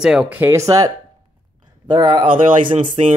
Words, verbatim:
Say okay set. There are other licensed themes